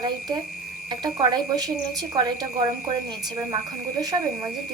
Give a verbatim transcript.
কড়াইতে একটা কড়াই বসিয়ে নিয়েছি, কড়াইটা গরম করে নিয়েছি। এবার মাখনগুলো সব এর মধ্যে